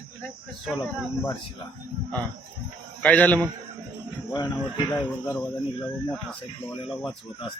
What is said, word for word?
सोलापूर बार्शीला. हां, काय झालं मग? वळणावरती ड्रायव्हर दरवाजा निघाला व मोटरसायकलवाल्याला वाचवत असताना